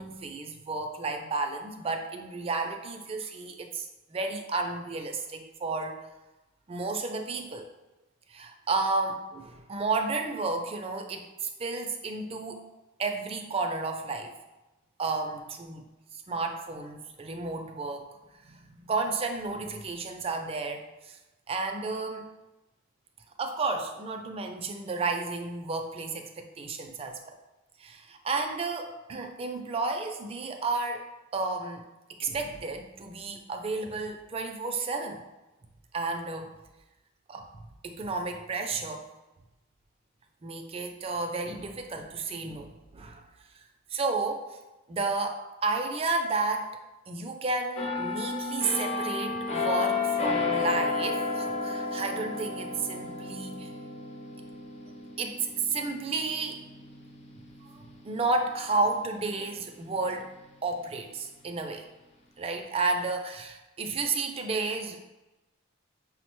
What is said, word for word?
phase work life balance, but in reality, if you see, it's very unrealistic for most of the people. Um, modern work, you know, it spills into every corner of life, um, through smartphones, remote work, constant notifications are there, and um, of course, not to mention the rising workplace expectations as well. And uh, employees, they are um, expected to be available twenty-four seven. And uh, uh, economic pressure make it uh, very difficult to say no. So, the idea that you can neatly separate work from life, I don't think it's simply it's simply not how today's world operates in a way, right? And uh, if you see today's